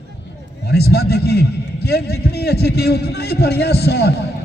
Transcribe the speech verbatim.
और इस बार देखिए गेम जितनी अच्छी थी उतना ही बढ़िया शॉट